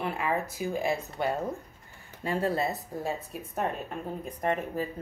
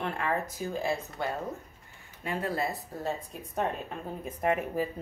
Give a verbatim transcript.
on our two as well. Nonetheless, let's get started. I'm going to get started with